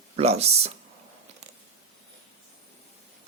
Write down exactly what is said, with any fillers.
plus